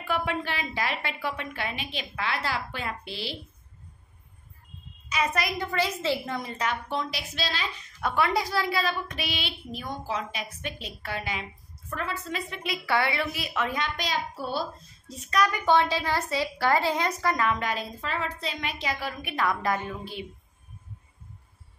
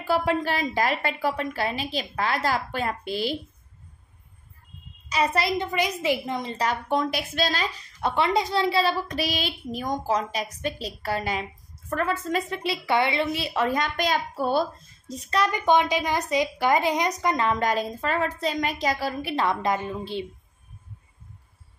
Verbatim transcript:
को ओपन करना। Dial pad को ओपन करने के बाद आपको यहाँ पे ऐसा इंटरफेस देखने को मिलता है। आपको कॉन्टेक्स्ट बनाना है और कॉन्टेक्स्ट बनाने के बाद आपको क्रिएट न्यू कॉन्टेक्स्ट पे क्लिक करना है। फटाफट से मैं इस पर क्लिक कर लूँगी और यहाँ पे आपको जिसका भी कॉन्टेक्ट में सेव कर रहे हैं उसका नाम डालेंगे। फटाफट से मैं क्या करूँगी, नाम डाल लूँगी।